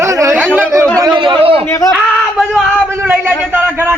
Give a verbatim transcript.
આ બધું આ બધું લઈ લેજે તારા ઘર